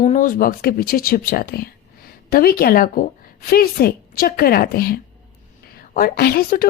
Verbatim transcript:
दोनों उस बॉक्स के पीछे छिप जाते हैं। तभी कैला को फिर से चक्कर आते हैं और एलिस उठे